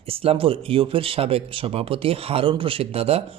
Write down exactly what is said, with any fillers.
ইসলামপুর ইউপির সাবেক সভাপতি হারুন রশিদ দাদা